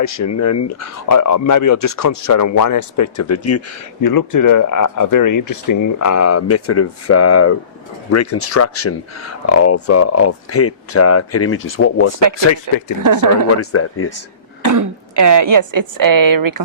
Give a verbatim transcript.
And I, maybe I'll just concentrate on one aspect of it. You you looked at a, a very interesting uh, method of uh, reconstruction of uh, of PET uh, PET images. What was that? Spectral images. Sorry, what is that? Yes. Uh, yes, it's a reconstruction.